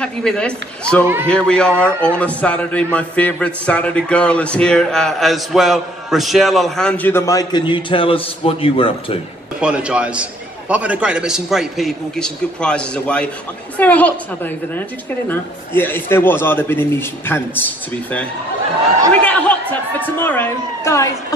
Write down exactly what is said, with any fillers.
Happy with it. So here we are on a Saturday. My favourite Saturday girl is here uh, as well. Rochelle, I'll hand you the mic and you tell us what you were up to. Apologise. I've had a great, I've met some great people, get some good prizes away. Is there a hot tub over there? Did you get in that? Yeah, if there was, I'd have been in my pants, to be fair. Can we get a hot tub for tomorrow? Guys.